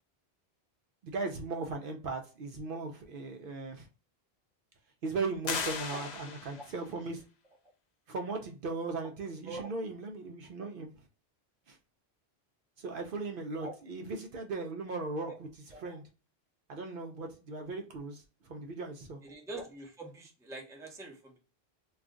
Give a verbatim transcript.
The guy is more of an empath. He's more of a uh, he's very emotional, and I can tell from his from what he does and things. You should know him. Let me. We should know him. So I follow him a lot. He visited the Olumoro Rock with his friend. I don't know, but they were very close from the video I saw. They just refurbish, like and I said refurbish.